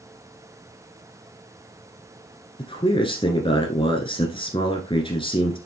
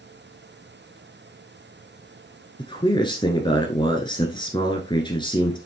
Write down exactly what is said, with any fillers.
The queerest thing about it was that the smaller creatures seemed